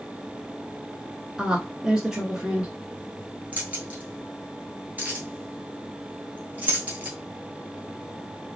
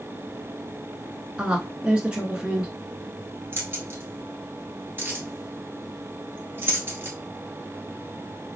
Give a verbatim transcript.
Ah, there's the trouble, friend.